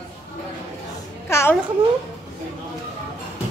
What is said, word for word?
Kaon na ka mo?